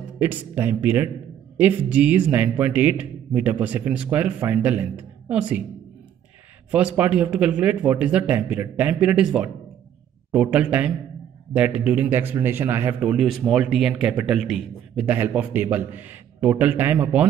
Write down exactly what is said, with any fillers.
its time period. If g is nine point eight meter per second square, find the length. Now see, first part you have to calculate what is the time period. Time period is what? Total time. That during the explanation I have told you small t and capital T with the help of table. Total time upon